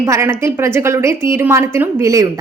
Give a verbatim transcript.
ഭരണത്തിൽ പ്രജകളുടെ തീരുമാനത്തിനും വിലയുണ്ട്.